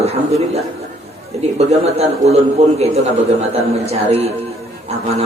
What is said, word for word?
Alhamdulillah. Jadi begamatan ulun pun kayak itu kan begamatan mencari apa